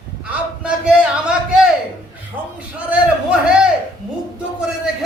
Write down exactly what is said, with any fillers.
আপনাকে আমাকে সংসারের মোহে মুগ্ধ করে রেখে